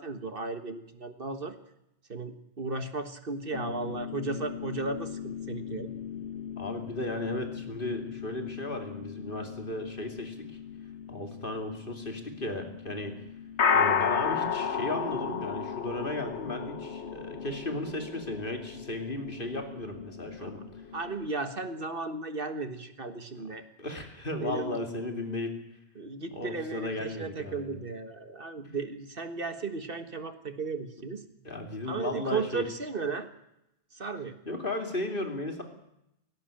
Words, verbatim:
zor. Ayrı benimkinden daha zor. Senin uğraşmak sıkıntı ya vallahi. Hocası, hocalar da sıkıntı seninkilerin. Abi bir de yani evet, şimdi şöyle bir şey var. Şimdi biz üniversitede şey seçtik. Altı tane opsiyon seçtik ya. Yani e, ben abi hiç şeyi anladım. Yani şu döneme geldim. Ben hiç e, keşke bunu seçmeseydim. Yani hiç sevdiğim bir şey yapmıyorum mesela şu an. Harbi ya, sen zamanında gelmedin şu kardeşinle. Vallahi seni dinleyip o Gittin opsiyona Emre'nin peşine gelmedik abi. takıldın ya. Abi de- sen gelseydin şu an kebap takılıyorduk ikimiz. Ya bizim Ama dedi vallahi kontrolü şey. sevmiyorsun ha. Sarmıyor. Yok abi, sevmiyorum beni.